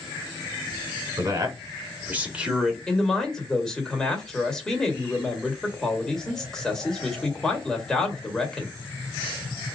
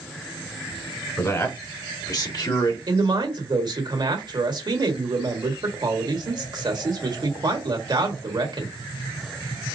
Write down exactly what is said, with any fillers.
For that, for security. In the minds of those who come after us, we may be remembered for qualities and successes which we quite left out of the reckoning.